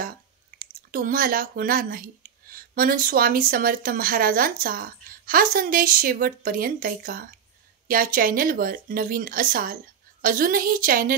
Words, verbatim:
तुम्हाला होणार नाही. म्हणून स्वामी समर्थ महाराजांचा हा संदेश शेवटपर्यंत ऐका. या चॅनलवर नवीन असाल, अजूनही चॅनल